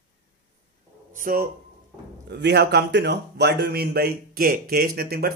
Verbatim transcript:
So we have come to know what do we mean by K. K is nothing but